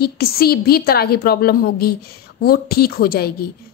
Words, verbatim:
कि किसी भी तरह की प्रॉब्लम होगी वो ठीक हो जाएगी।